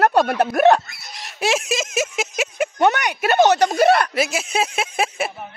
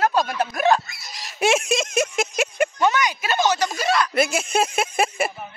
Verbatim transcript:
Kenapa abang tak bergerak? Muhammad, kenapa awak tak bergerak?